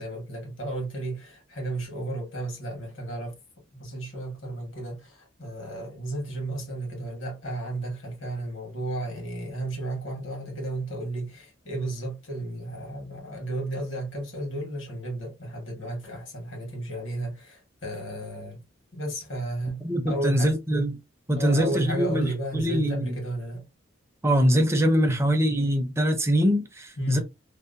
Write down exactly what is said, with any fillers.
زي ما قلت لك انت اه قلت لي حاجة مش اوفر وبتاع، بس لا محتاج اعرف تفاصيل شوية اكتر من كده. آه، نزلت جيم اصلا قبل كده ولا لا؟ عندك خلفية عن الموضوع؟ يعني همشي معاك واحدة واحدة كده وانت قول لي ايه بالظبط ال- جاوبني قصدي على الكام سؤال دول عشان نبدأ نحدد معاك احسن حاجة تمشي عليها. آه، بس كنت فأول حاجة، نزلت كنت اه نزلت أول جيم حاجة قول لي من بقى، نزلت قبل حوالي كده ولا لأ؟ اه نزلت جيم من حوالي ثلاث سنين. مم. نزلت